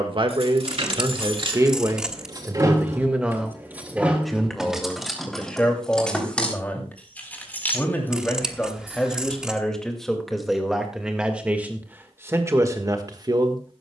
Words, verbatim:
vibrated, turned heads, gave way, and through the human aisle walked June Tolliver, with the sheriff following briefly behind. Women who ventured on hazardous matters did so because they lacked an imagination sensuous enough to feel